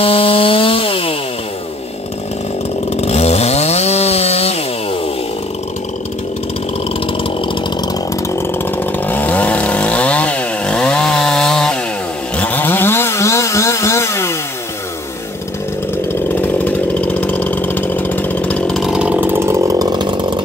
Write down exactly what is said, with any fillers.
(no speech)